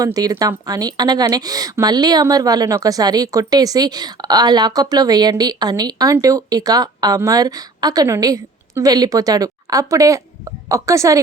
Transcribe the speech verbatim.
తీరుతాం అని అనగానే మళ్ళీ అమర్ వాళ్ళని ఒకసారి కొట్టేసి ఆ లాకప్లో వేయండి అని అంటూ ఇక అమర్ అక్కడ నుండి వెళ్ళిపోతాడు. అప్పుడే ఒక్కసారి